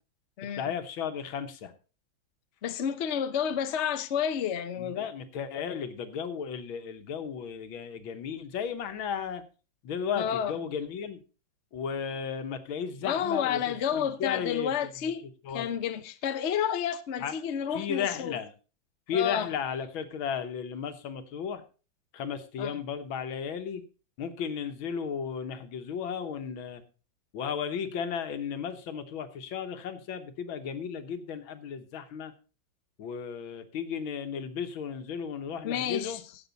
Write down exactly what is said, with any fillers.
مم. بتلاقيها في شهر خمسة. بس ممكن الجو يبقى ساقع شوية يعني. لا متهيألك ده الجو ال- الجو ج- جميل زي ما احنا دلوقتي اه. الجو جميل، وما تلاقيش اه، زحمة على الجو بتاع وتستمتعي دلوقتي كان بالمشوار. جميل. طب ايه رأيك ما ع- تيجي نروح في نشوف؟ رحلة في رحلة اه. على فكرة ل- لمرسى مطروح، خمس اه. أيام بأربع ليالي، ممكن ننزلوا نحجزوها ون... وهوريك أنا إن مرسى مطروح في شهر خمسة بتبقى جميلة جدا قبل الزحمة، وتيجي ن- نلبسه وننزله ونروح ماشي. نحجزه.